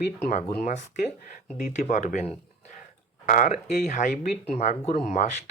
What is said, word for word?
Hybrid মাগুর মাছকে দিতে পারবেন। আর এই হাইব্রিড মাগুর মাছটা